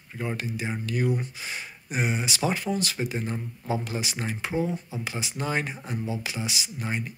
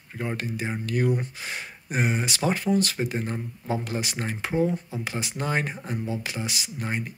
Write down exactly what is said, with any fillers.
regarding their new uh, smartphones with the OnePlus nine Pro, OnePlus nine, and OnePlus nine